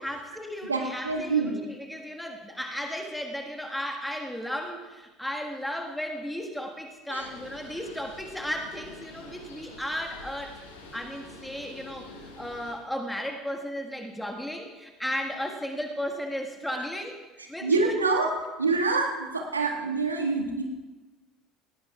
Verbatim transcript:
Absolutely, absolutely. Because you know, as I said that you know, I I love I love when these topics come. You know, these topics are things you know which we are. Uh, I mean, say you know, uh, a married person is like juggling, and a single person is struggling with. You know, you know, for, uh, you know, you,